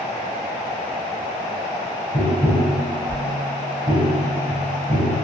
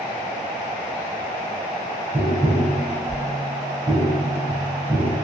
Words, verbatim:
(no speech)